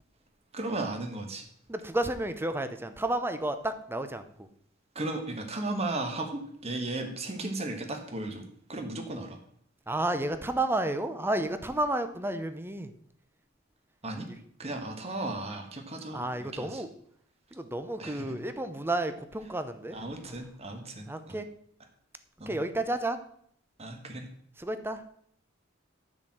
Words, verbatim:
그러면 아는 거지. 근데 부가 설명이 들어가야 되잖아. 타마마 이거 딱 나오지 않고. 그럼 그러니까 타마마하고 얘 얘 생김새를 이렇게 딱 보여줘. 그럼 무조건 알아. 아, 얘가 타마마예요? 아, 얘가 타마마였구나, 이름이. 아니 그냥 아 타마마 기억하죠. 아, 이거 이렇게 하지. 너무, 이거 너무 그, 일본 문화에 고평가하는데? 아무튼 아무튼 아, 어, 오케이. 오케이, 어. 여기까지 하자. 아 그래. 수고했다.